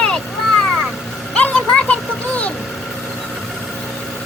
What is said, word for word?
Very important to clean.